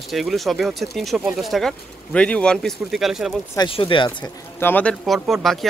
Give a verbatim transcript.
এগুলো সবই হচ্ছে তিনশো পঞ্চাশ টাকার ready one piece kurti collection এবং সাইজশো দেওয়া আছে। তো আমাদের পরপর বাকি